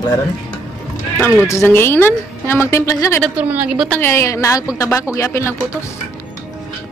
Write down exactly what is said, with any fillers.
Klaran? Naman ko sa sanginan. Nga magtimpla siya kaya turman lagi butang kaya naagpag tabako gyapin lang putos.